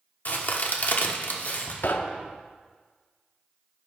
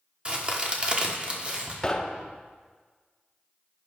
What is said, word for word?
(no speech)